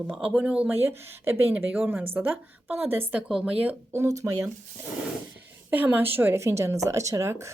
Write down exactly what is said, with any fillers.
Abone olmayı ve beğeni ve yorumlarınızla da bana destek olmayı unutmayın. Ve hemen şöyle fincanınızı açarak